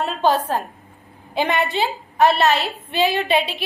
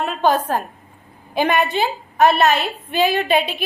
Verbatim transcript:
normal person. Imagine a life where you dedicate